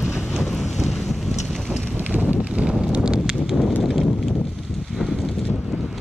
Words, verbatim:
(no speech)